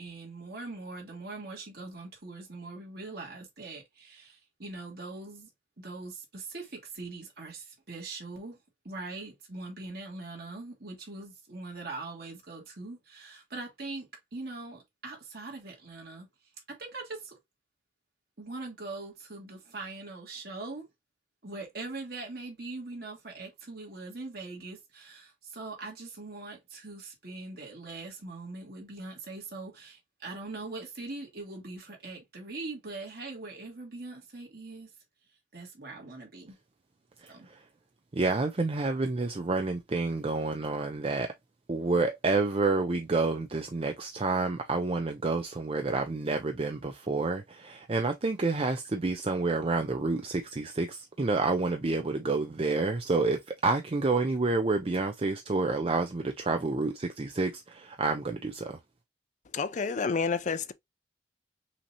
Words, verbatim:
And more and more, the more and more she goes on tours, the more we realize that, you know, those those specific cities are special, right? One being Atlanta, which was one that I always go to. But I think, you know, outside of Atlanta, I think I just want to go to the final show, wherever that may be. We know for Act Two it was in Vegas. So I just want to spend that last moment with Beyonce. So I don't know what city it will be for Act Three, but hey, wherever Beyonce is, that's where I want to be. So Yeah, I've been having this running thing going on that wherever we go this next time, I want to go somewhere that I've never been before. And I think it has to be somewhere around the Route sixty-six. You know, I want to be able to go there. So if I can go anywhere where Beyonce's tour allows me to travel Route sixty-six, I'm going to do so. Okay, that manifested.